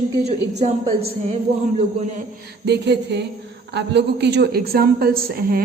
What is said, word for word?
के जो एग्जाम्पल्स हैं वो हम लोगों ने देखे थे। आप लोगों की जो एग्जाम्पल्स हैं